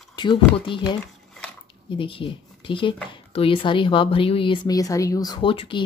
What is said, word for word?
Tube होती है, ये देखिए, ठीक है। तो ये सारी हवा भरी हुई है इसमें, ये सारी यूज़ हो चुकी है।